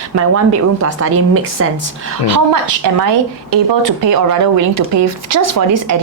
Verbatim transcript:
my one bedroom plus study makes sense. Mm. How much am I able to pay, or rather willing to pay just for this